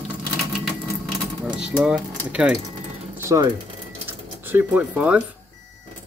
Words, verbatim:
Right, slower. Okay, so two point five.